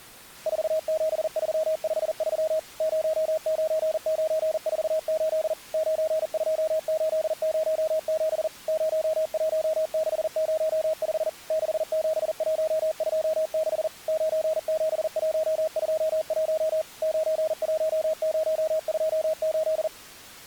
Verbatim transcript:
(no speech)